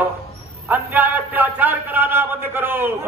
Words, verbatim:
अन्याय अत्याचार कराना बंद करो।